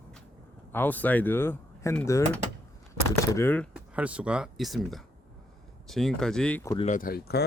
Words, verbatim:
아웃사이드 핸들 교체를 할 수가 있습니다. 지금까지 고릴라 다이카